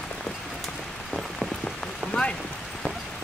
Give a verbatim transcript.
Hôm nay